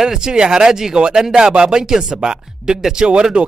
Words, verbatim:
da cire haraji ga waɗanda ba bankinsu ba, duk da cewar doka